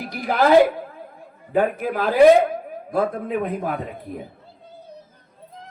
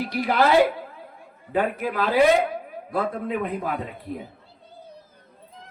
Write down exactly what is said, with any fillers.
की गाय डर के मारे गौतम ने वहीं बांध रखी है।